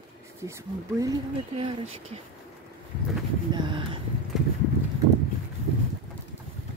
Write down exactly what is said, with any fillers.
Здесь мы были в этой арочке. Да.